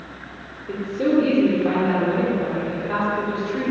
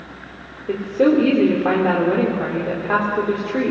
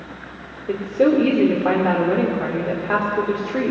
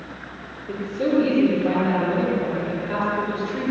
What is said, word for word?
It's so easy to find that wedding party that passed through this tree.